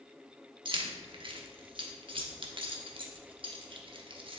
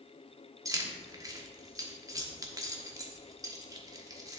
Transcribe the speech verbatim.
(no speech)